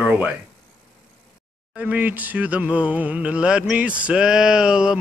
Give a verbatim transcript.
away. Fly me to the moon and let me sail